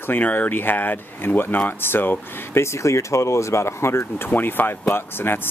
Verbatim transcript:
cleaner I already had and whatnot. So basically your total is about one hundred twenty-five bucks, and that's